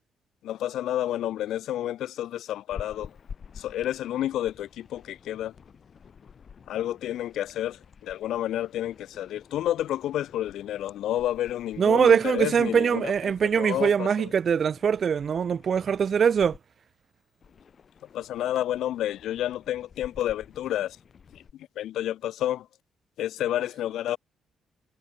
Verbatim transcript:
No pasa nada, buen hombre. En este momento estás desamparado. So- eres el único de tu equipo que queda. Algo tienen que hacer. De alguna manera tienen que salir. Tú no te preocupes por el dinero. No va a haber un ningún No, déjame que interés sea ni empeño, ninguna eh, cosa. empeño mi No joya pasa, mágica de transporte. No, no puedo dejarte hacer eso. no pasa nada, buen hombre. Yo ya no tengo tiempo de aventuras. Mi momento ya pasó. Este bar es mi hogar ahora.